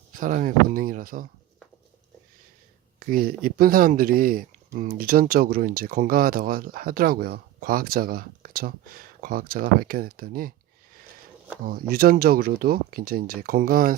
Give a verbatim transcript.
사람의 본능이라서. 그게 이쁜 사람들이 음, 유전적으로 이제 건강하다고 하더라고요. 과학자가, 그쵸? 과학자가 밝혀냈더니 어, 유전적으로도 굉장히 이제 건강한